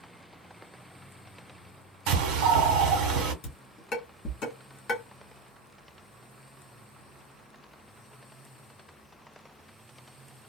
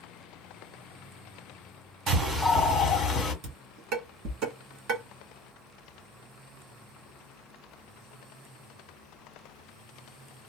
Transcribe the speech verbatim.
(no speech)